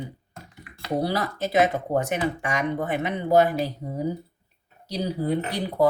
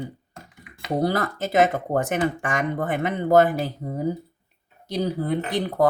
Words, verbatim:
ผงเนาะยายจ้อยก็ขัวใส่น้ำตาลบ่ให้มันบ่ให้ได้หืนกินหืนกินของ